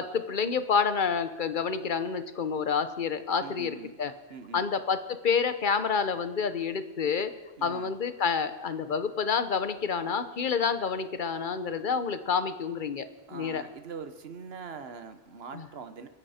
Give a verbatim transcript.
பத்து பிள்ளைங்க பாடம் க கவனிக்கிறாங்கன்னு வச்சுக்கோங்க ஒரு ஆசிரியர் ம், ம், ஆசிரியர்கிட்ட. ம், ம், அந்த பத்து பேர கேமரால வந்து அது எடுத்து, அவன் ம். வந்து க அந்த வகுப்ப தான் கவனிக்கிறானா, கீழ தான் கவனிக்கிறானாங்கிறத அவங்களுக்கு காமிக்குங்கிறீங்க, ஆ நேரா. இதுல ஒரு சின்ன அ. மாற்றம். அது என்ன